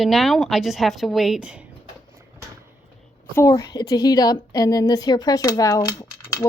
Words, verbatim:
So now I just have to wait for it to heat up, and then this here pressure valve